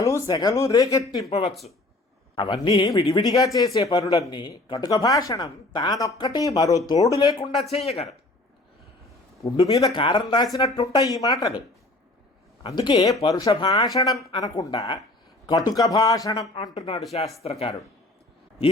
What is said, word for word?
సెగలు రేకెత్తింపవచ్చు. అవన్నీ విడివిడిగా చేసే పనులన్నీ కటుక భాషణం తానొక్కటి మరో తోడు లేకుండా చేయగలదు. పుండు మీద కారం రాసినట్టుంటాయి ఈ మాటలు. అందుకే పరుష భాషణం అనకుండా కటుక భాషణం అంటున్నాడు శాస్త్రకారుడు.